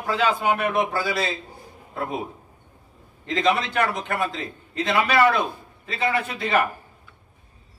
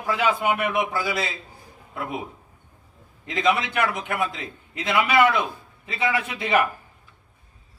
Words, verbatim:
ప్రజాస్వామ్యంలో ప్రజలే ప్రభువులు. ఇది గమనించాడు ముఖ్యమంత్రి. ఇది నమ్మినాడు త్రికరణ శుద్ధిగా.